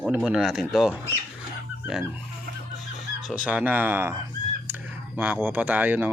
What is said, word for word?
Kunin muna natin to. Yan. So sana makakuha pa tayo ng